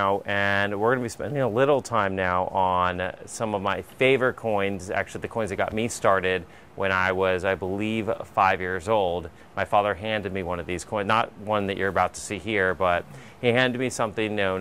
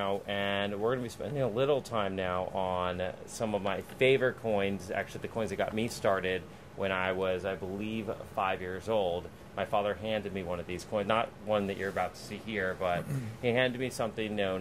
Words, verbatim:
And we're going to be spending a little time now on some of my favorite coins, actually the coins that got me started when I was, I believe, five years old. My father handed me one of these coins, not one that you're about to see here, but he handed me something known